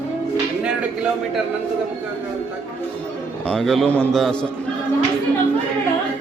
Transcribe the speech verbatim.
ಹನ್ನೆರಡು ಕಿಲೋಮೀಟರ್ ನಂತರದ ಮುಖ ಆಗಲು ಮಂದ